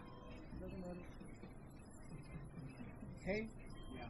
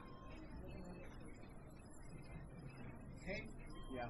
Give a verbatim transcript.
Hey? Yeah.